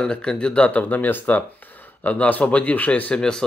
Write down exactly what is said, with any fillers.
кандидатов на место, на освободившееся место